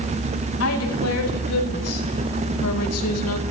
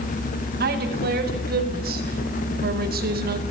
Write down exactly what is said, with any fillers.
I declare the fifth for Richie's